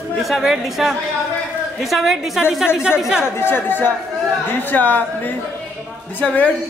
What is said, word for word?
Disha wait Disha Disha wait Disha Disha Disha Disha Disha Disha Disha Disha please Disha wait